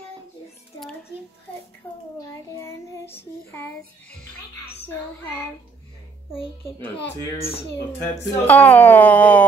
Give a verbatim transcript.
This doggy put cold water on her. She has, she'll have like a tattoo. A tattoo. Oh.